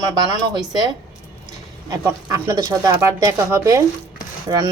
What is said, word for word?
আমার বানানো হয়েছে। এখন আপনাদের সাথে আবার দেখা হবে রান্না